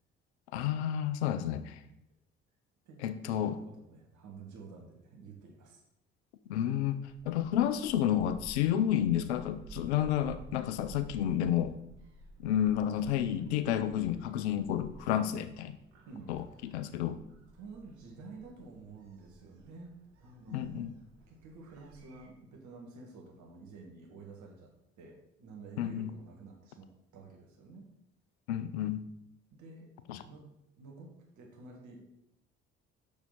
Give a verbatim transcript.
ああ、そうなんですね。えっと、ちょっとね、半分冗談でね、言っています。うーん、やっぱフランス食の方が強いんですか？なんか、そなんか、なんかさ、さっきもでも、うん、なんかそのタイで外国人、白人イコールフランスでみたいなことうん。を聞いたんですけど、その時代だと思うんですよね。あの、うん、結局フランスがベトナム戦争とかも以前に追い出されちゃって、何の影うん、うん、響力もなくなってしまったわけですよね。うん、うん、で、確かの残って隣で